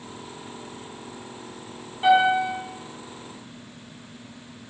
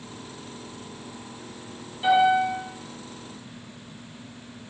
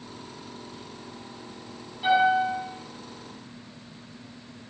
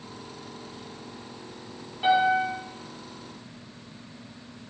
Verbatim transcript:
(no speech)